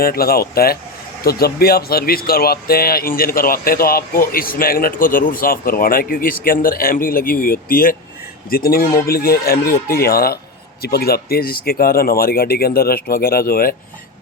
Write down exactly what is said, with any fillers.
Magnet लगा होता है, तो जब भी आप सर्विस करवाते हैं या इंजन करवाते हैं तो आपको इस मैग्नेट को ज़रूर साफ़ करवाना है, क्योंकि इसके अंदर एमरी लगी हुई होती है। जितनी भी मोबिल की एमरी होती है यहाँ चिपक जाती है, जिसके कारण हमारी गाड़ी के अंदर रस्ट वगैरह जो है